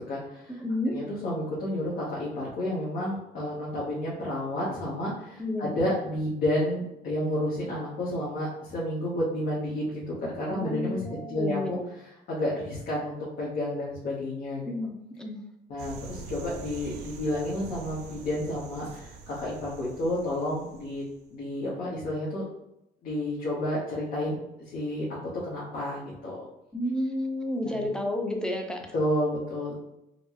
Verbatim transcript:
Gitu kan. Mhm. Akhirnya tuh suamiku tuh nyuruh kakak iparku yang memang, eee, notabene perawat sama Iya. ada bidan yang ngurusin anakku selama seminggu buat dimandiin gitu kan, karena badannya Oh, masih kecil ya, aku oke. agak riskan untuk pegang dan sebagainya gitu. Mmm, mhm. Nah, terus coba di dibilangin sama bidan sama kakak iparku itu tolong di di apa, istilahnya tuh dicoba ceritain si aku tuh kenapa gitu. Mmm, Nah dicari tahu gitu ya, Kak? betul betul.